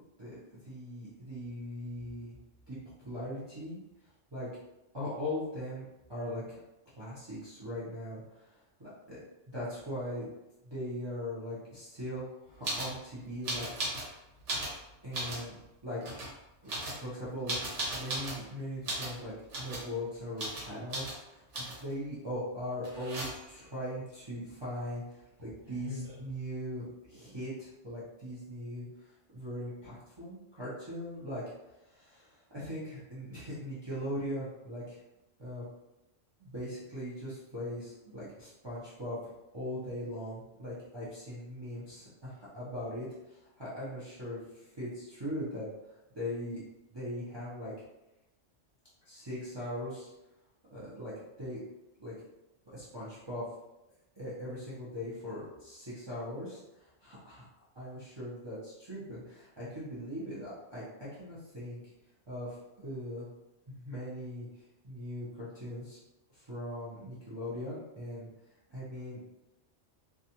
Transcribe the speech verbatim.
the the the, the popularity, like all, all of them are like classics right now. Like, uh, that's why they are like still on T V, like, and like for example, many many different like networks or channels, they all are always trying to find like this new hit, or like this new very impactful cartoon. Like I think Nickelodeon like uh, basically just plays like SpongeBob all day long. Like I've seen memes about it. I, I'm not sure if it's true that they they have like six hours, uh, like they like a SpongeBob e- every single day for six hours. I'm sure that's true, but I could believe it. I, I cannot think of uh, many new cartoons from Nickelodeon, and I mean